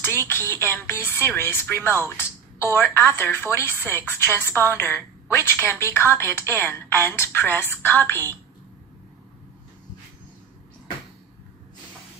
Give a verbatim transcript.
D key M B series remote, or other forty-six transponder, which can be copied in and press copy.